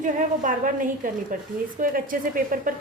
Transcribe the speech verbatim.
जो है वो बार बार नहीं करनी पड़ती है। इसको एक अच्छे से पेपर पर